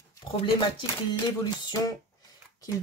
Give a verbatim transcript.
problématique, l'évolution qu'il